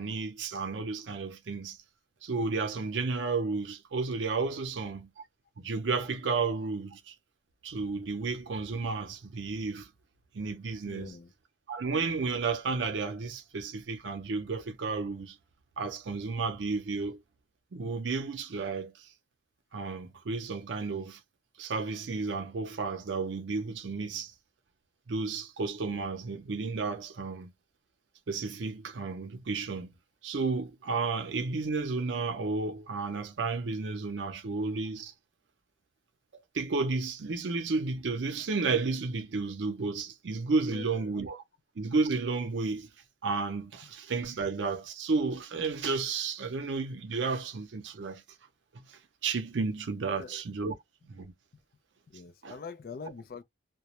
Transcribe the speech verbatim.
needs and all those kind of things. So there are some general rules. Also, there are also some geographical rules to the way consumers behave in a business. Mm. And when we understand that there are these specific and geographical rules as consumer behavior, we will be able to like um, create some kind of services and offers that will be able to meet those customers in- within that um, specific um, location. So, uh, a business owner or an aspiring business owner should always take all these little little details. They seem like little details though, but it goes a long way. It goes a long way and things like that. So I just I don't know if you have something to like chip into that. Just, Yes, I like I like the fact.